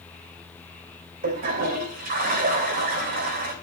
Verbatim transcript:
(no speech)